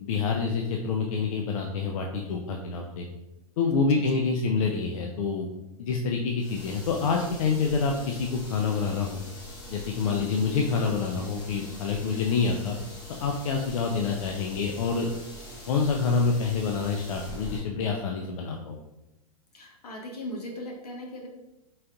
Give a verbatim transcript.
बिहार जैसे क्षेत्रों में कहीं न कहीं बनाते हैं बाटी-चोखा के नाम से, तो वो भी जी, कहीं न जी। कहीं सिमिलर ही है। तो जिस तरीके की चीज़ें हैं, तो आज के टाइम पे अगर आप किसी को खाना बनाना हो, जैसे कि मान लीजिए मुझे खाना बनाना हो कि हालाँकि मुझे नहीं आता, तो आप क्या सुझाव देना चाहेंगे? और कौन-सा खाना मैं पहले बनाना स्टार्ट करूँ जिसे बड़ी आसानी से बना पाऊँ? अ, देखिए मुझे तो लगता है ना कि अगर